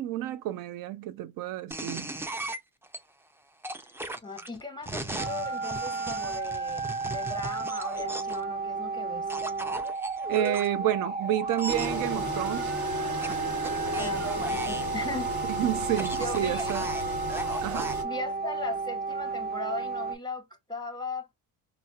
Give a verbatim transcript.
Ninguna de comedia que te pueda decir. Ah, ¿y qué más es entonces como de, de drama o de acción o qué es lo que ves? Eh, bueno, vi también Game of Thrones. Sí, sí, esa. Ajá. Vi hasta la séptima temporada y no vi la octava,